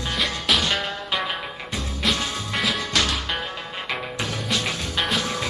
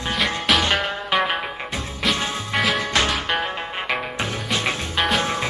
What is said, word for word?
(no speech)